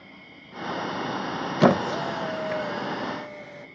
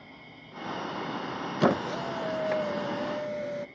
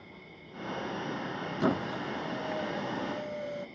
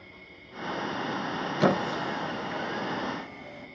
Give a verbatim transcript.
(no speech)